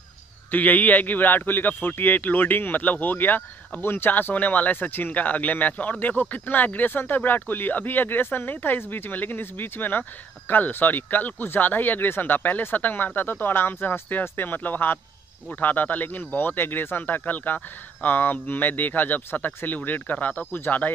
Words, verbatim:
तो यही है कि विराट कोहली का अड़तालीस लोडिंग मतलब हो गया, अब उनचास होने वाला है सचिन का अगले मैच में। और देखो कितना एग्रेशन था विराट कोहली, अभी एग्रेशन नहीं था इस बीच में, लेकिन इस बीच में ना कल सॉरी कल कुछ ज़्यादा ही एग्रेशन था। पहले शतक मारता था तो आराम से हंसते हंसते मतलब हाथ उठाता था, लेकिन बहुत एग्रेशन था कल का। आ, मैं देखा जब शतक सेलिब्रेट कर रहा था कुछ ज़्यादा